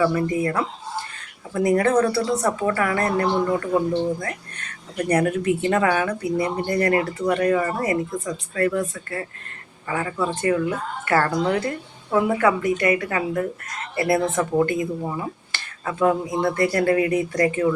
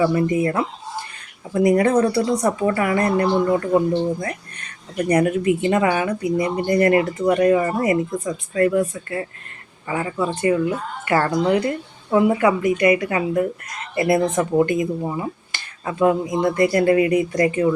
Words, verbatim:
Comment ചെയ്യണം. അപ്പം നിങ്ങളുടെ ഓരോരുത്തരുടെ സപ്പോർട്ടാണ് എന്നെ മുന്നോട്ട് കൊണ്ടുപോകുന്നത്. അപ്പം ഞാനൊരു ബിഗിനറാണ്, പിന്നെയും പിന്നെ ഞാൻ എടുത്തു പറയുവാണ്, എനിക്ക് സബ്സ്ക്രൈബേഴ്സൊക്കെ വളരെ കുറച്ചേ ഉള്ളൂ. കാണുന്നവർ ഒന്ന് കംപ്ലീറ്റ് ആയിട്ട് കണ്ട് എന്നെ ഒന്ന് സപ്പോർട്ട് ചെയ്ത് പോകണം. അപ്പം ഇന്നത്തേക്ക് എൻ്റെ വീഡിയോ ഇത്രയൊക്കെ ഉള്ളൂ.